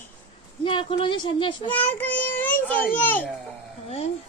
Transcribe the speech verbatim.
Nhà con lo nhá, nhà nhà. Nhà con lo nhá, nhà.